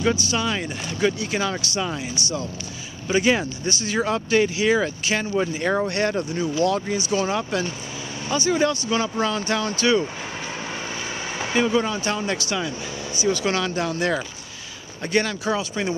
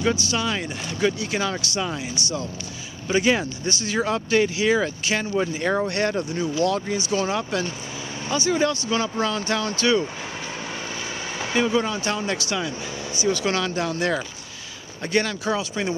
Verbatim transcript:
Good sign, a good economic sign. So, but again, this is your update here at Kenwood and Arrowhead of the new Walgreens going up, and I'll see what else is going up around town too. Maybe we'll go downtown next time, see what's going on down there. Again, I'm Carl Spring.